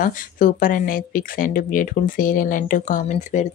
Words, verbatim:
super and nice pics and beautiful serial అంటూ comments పెడుతూ